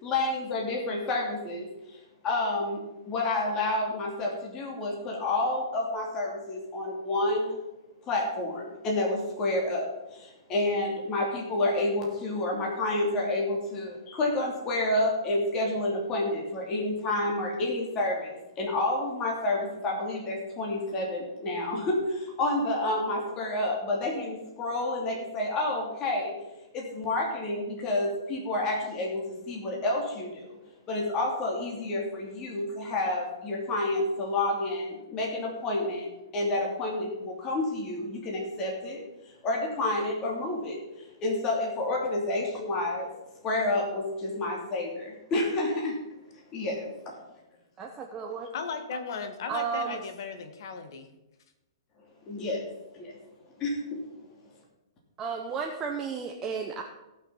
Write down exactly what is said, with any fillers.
lanes or different services, um, what I allowed myself to do was put all of my services on one platform, and that was Square Up. And my people are able to, or my clients are able to click on Square Up and schedule an appointment for any time or any service. And all of my services, I believe there's twenty-seven now on the um, my Square Up, but they can scroll and they can say, oh, okay, it's marketing because people are actually able to see what else you do. But it's also easier for you to have your clients to log in, make an appointment, and that appointment will come to you. You can accept it or decline it or move it. And so if for organization-wise, Square Up was just my savior. Yes. That's a good one. I like that one. I like um, that idea better than Calendly. Yes, yes. um, one for me, and